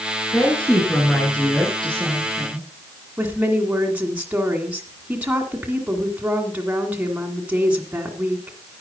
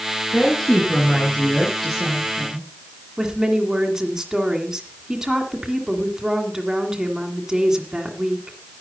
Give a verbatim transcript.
"Thank you for my dear," Tasad said. With many words and stories he taught the people who thronged around him on the days of that week.